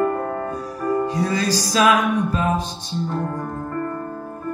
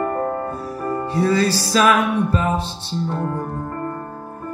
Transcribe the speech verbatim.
Here they sang about tomorrow.